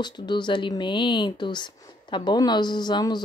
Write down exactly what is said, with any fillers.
gosto dos alimentos, tá bom? Nós usamos